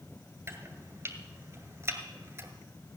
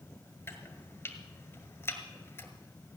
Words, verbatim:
(no speech)